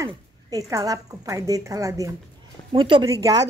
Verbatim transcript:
Ele tá lá porque o pai dele tá lá dentro. Muito obrigado.